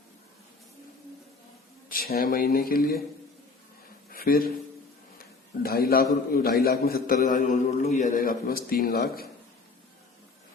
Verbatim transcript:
छह महीने के लिए, फिर ढाई लाख ढाई लाख में सत्तर हजार जोड़ लो, यह रहेगा आपके पास तीन लाख